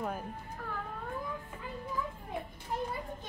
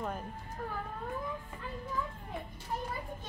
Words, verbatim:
One. Oh, I love it. I want to get